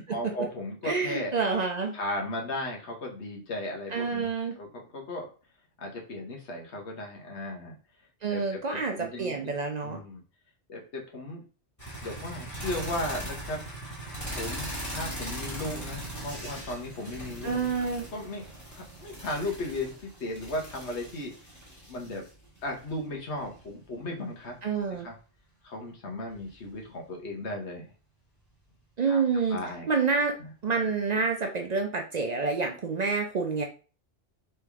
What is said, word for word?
พอพอผมก็แค่เหรอคะผ่านมาได้เขาก็ดีใจอะไรเอพวกนี้เขาอก็เขาก็อาจจะเปลี่ยนนิสัยเขาก็ได้อาเออแต่แต่แต่ก็อาจจะเปผมยังลี่ยนไปแล้วเนาะอืมแต่แต่ผมแบบว่าเชื่อว่านะครับผมถ้าผมมีลูกนะเพราะว่าตอนนี้ผมไม่มีเลูกผมออก็ไม่พไม่พาลูกไปเรียนพิเศษหรือว่าทำอะไรที่มันแบบอะลูกไม่ชอบผมผมไม่บังคับเออ นะครับเขาสามารถมีชีวิตของตัวเองได้เลยอืตามมสบายมันน่าอามันน่าจะเป็นเรื่องปัจเจกอะไรอย่างคุณแม่คุณเงี่ย